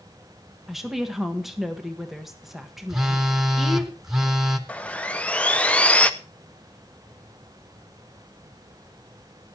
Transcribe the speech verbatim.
I shall be at home to Nobody Withers this afternoon. Eve?